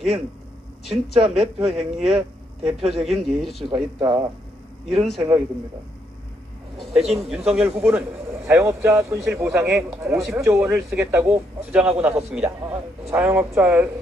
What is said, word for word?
진짜 매표 행위의 대표적인 예일 수가 있다. 이런 생각이 듭니다. 대신 윤석열 후보는 자영업자 손실보상에 오십조 원을 쓰겠다고 주장하고 나섰습니다. 자영업자